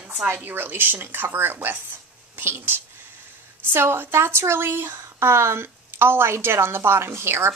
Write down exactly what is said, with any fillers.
inside, you really shouldn't cover it with paint. So that's really um, all I did on the bottom here.